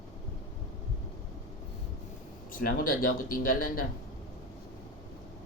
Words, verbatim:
Salamat dah, jauh ketinggalan dah.